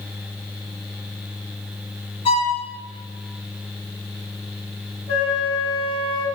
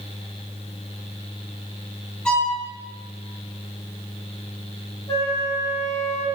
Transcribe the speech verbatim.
(no speech)